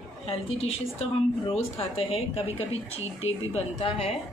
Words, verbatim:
Healthy dishes तो हम रोज़ खाते हैं, कभी कभी चीट डे भी बनता है।